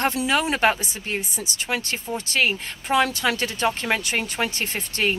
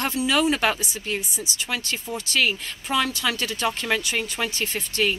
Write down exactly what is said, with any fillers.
have known about this abuse since twenty fourteen. Primetime did a documentary in twenty fifteen.